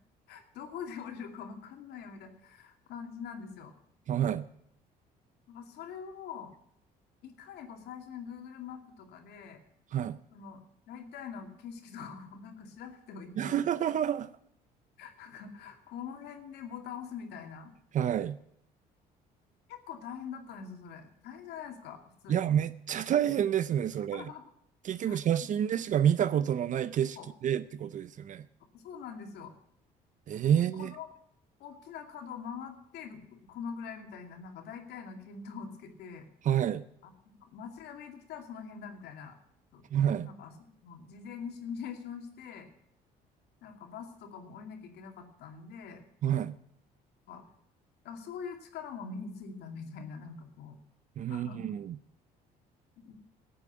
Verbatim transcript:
どこで降りるかわかんないよみたいな感じなんですよ。はい。まあ、それをいかにこう最初に Google マップとかではい。その大体の景色とかをなんか調べておいて、なんかこの辺でボタンを押すみたいな。はい。結構大変だったんですよ、それ。大変じゃないですか、普いや、通に。めっちゃ大変ですね、それ。結局、写真でしか見たことのない景色でってことですよね。そうなんですよ。こええの大きな角を曲がってこのぐらいみたいな、なんか大体の見当をつけて、はい。あ、街が見えてきたらその辺だみたいな、はい。なんかもう事前にシミュレーションして、なんかバスとかも降りなきゃいけなかったんで、はい。あ、あ、そういう力も身についたみたいな、なんかこう、うあの、ん。